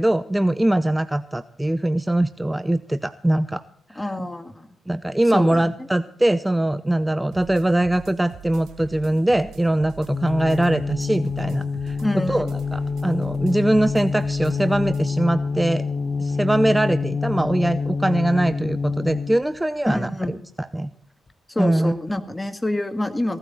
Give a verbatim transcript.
ど、でも今じゃなかったっていうふうにその人は言ってた。なんか。なんか今もらったって、そのなんだろう、例えば大学だってもっと自分でいろんなこと考えられたしみたいなことをなんか、あの自分の選択肢を狭めてしまって狭められていた、まあ親お金がないということでっていうふうにはなんか言ってたね。そうそう、なんかね、そういう、まあ今